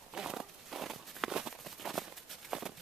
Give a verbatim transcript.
(no speech)